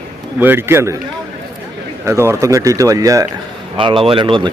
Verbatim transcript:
മേടിക്കാണ്ട് അത് തോർത്തം കെട്ടിയിട്ട് വലിയ ആളെ പോലെ ഉണ്ട് വന്ന്